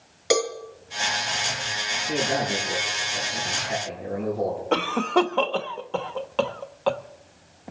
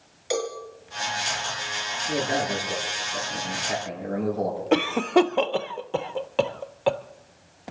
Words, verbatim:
He had done it before, but nothing affecting the removal of it.